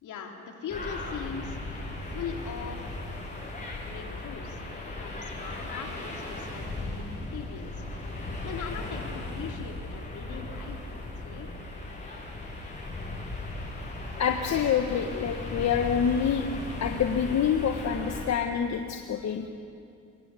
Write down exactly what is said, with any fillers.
Yeah, the future seems full of breakthroughs from smart factories to recycling materials. The nanotechnology shape everyday life, I would say. Absolutely, like we are only at the beginning of understanding its potential.